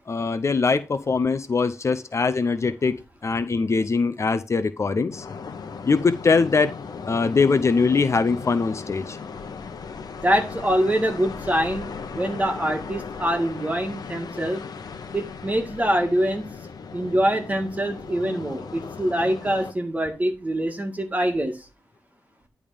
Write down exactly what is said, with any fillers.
Uh, their live performance was just as energetic and engaging as their recordings. You could tell that uh, they were genuinely having fun on stage. That's always a good sign when the artists are enjoying themselves. It makes the audience enjoy themselves even more. It's like a symbiotic relationship, I guess.